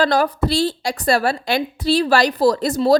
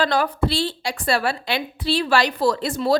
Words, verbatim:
of three x seven and three y four is more